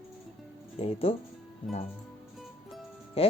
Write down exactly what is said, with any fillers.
yaitu nol. Oke.